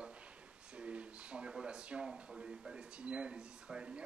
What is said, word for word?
ce sont les relations entre les Palestiniens et les Israéliens.